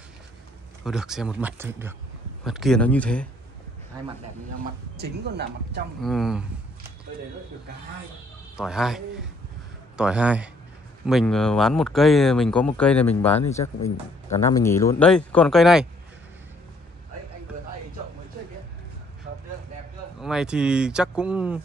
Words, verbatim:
Thôi được, xem một mặt thôi được. Mặt kia nó như thế. Hai mặt đẹp như mặt chính còn là mặt trong. Ừ. Tôi để được cả hai. Tỏi hai. Tỏi hai. Mình bán một cây, mình có một cây này mình bán thì chắc mình cả năm mình nghỉ luôn. Đây, còn cây này. Đấy, anh vừa thấy trộm mới chơi biết. Hợp chưa? Đẹp chưa? Hôm nay thì chắc cũng